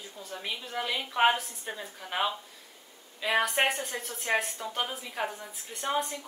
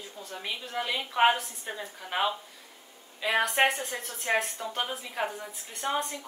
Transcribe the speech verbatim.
com os amigos, além, claro, se inscrever no canal. É, acesse as redes sociais que estão todas linkadas na descrição, assim como